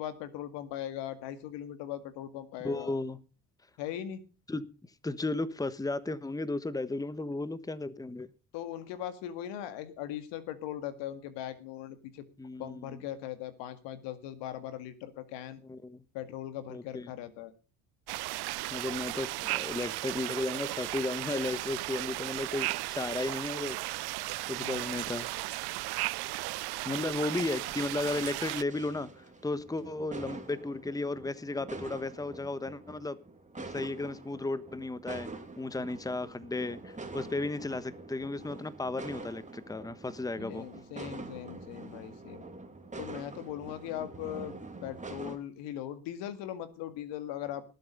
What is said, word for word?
बाद petrol pump आएगा, ढाई सौ किलोमीटर बाद पेट्रोल पंप आएगा। ओ, है ही नहीं। तो तो जो लोग फंस जाते होंगे दो सौ ढाई सौ किलोमीटर, वो लोग क्या करते होंगे? तो उनके पास फिर वही ना, एडिशनल पेट्रोल रहता है उनके बैग में, उन्होंने पीछे पंप भर हम्म। के रखा रहता है, पाँच पाँच दस दस बारह बारह लीटर का कैन पेट्रोल का भर के ओके। रखा रहता है। मतलब मैं तो इलेक्ट्रिक लेके जाऊंगा, फंस ही जाऊंगा इलेक्ट्रिक सीएनजी तो, मतलब कोई चारा ही नहीं है वो कुछ करने का। मतलब वो भी है कि मतलब अगर इलेक्ट्रिक ले भी लो ना, तो उसको लंबे टूर के लिए और वैसी जगह पे, थोड़ा वैसा वो जगह होता है ना, मतलब सही एकदम स्मूथ रोड पर नहीं होता है, ऊंचा नीचा खड्डे, उस पे भी नहीं चला सकते क्योंकि उसमें उतना पावर नहीं होता इलेक्ट्रिक का, फंस जाएगा वो। सेम सेम सेम सेम भाई सेम। तो मैं तो बोलूँगा कि आप पेट्रोल ही लो, डीजल चलो मत लो, डीजल अगर आप